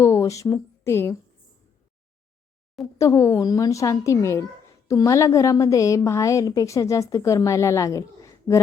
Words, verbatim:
दोष मुक्ती मुक्त होऊन मन शांती मिळेल. तुम्हाला घरामध्ये बाहेरपेक्षा जास्त करमायला लागेल.